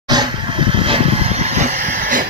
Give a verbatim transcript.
(no speech)